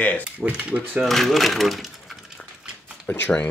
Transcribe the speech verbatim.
Yes. What, what's uh, the levels worth? A train.